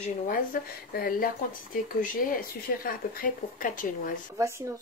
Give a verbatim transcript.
génoises. Euh, la quantité que j'ai suffirait à peu près pour quatre génoises. Voici nos